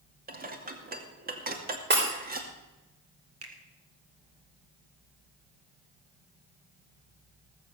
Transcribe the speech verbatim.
(no speech)